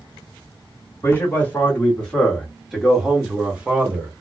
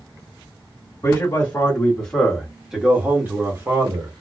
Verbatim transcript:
Which by far do we prefer, to go home to our Father,